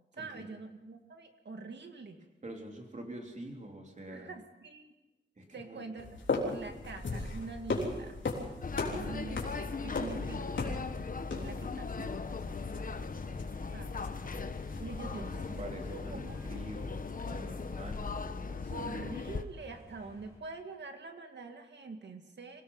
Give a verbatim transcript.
¿sabes? Yo no, no soy horrible. Pero son sus propios hijos, o sea, Sí, es que te cuento en la casa, una nieta. parece un tío, un hermano. Horrible hasta dónde puede llegar la maldad de la gente, en serio.